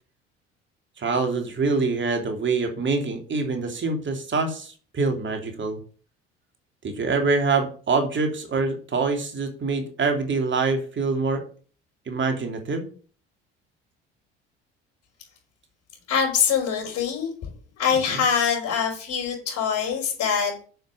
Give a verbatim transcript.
Childhood really had a way of making even the simplest tasks feel magical. Did you ever have objects or toys that made everyday life feel more imaginative? Absolutely. I had a few toys that